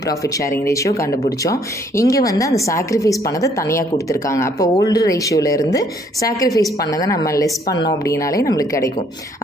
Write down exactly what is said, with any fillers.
Profit sharing ratio கண்டுபிடிச்சோம். இங்கே வந்து அந்த சாக்ரிஃபைஸ் பண்ணதை தனியாக கொடுத்துருக்காங்க. அப்போ ஓல்டு ரேஷியோவில் இருந்து சாக்ரிஃபைஸ் பண்ணதை நம்ம லெஸ் பண்ணோம் அப்படின்னாலே நம்மளுக்கு கிடைக்கும்.